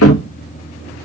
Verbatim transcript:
(no speech)